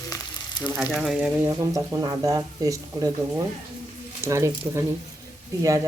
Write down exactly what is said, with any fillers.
ভাজা হয়ে যাবে যখন তখন আদা পেস্ট করে দেবো আর একটুখানি পেঁয়াজ